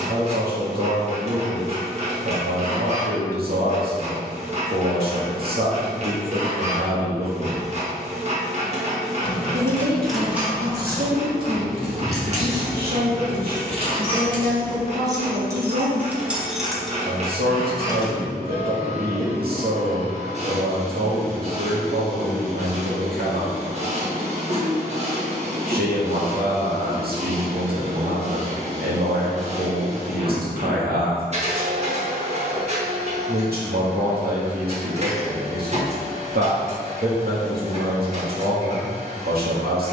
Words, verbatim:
Sjöfartsavtalet kan man ha olika alltså fortfarande sagt uppfyllande handel och fri. Politiken har stor betydelse för society, and for possible development. I'm sorry to tell you, detta blir givetvis så då man antagligen sjöfartspolitiken både kallar genom att vara en speedbåt eller handel eller även for just fri är mycket man pratar i just utveckling. But let me let you know that Robin har köpt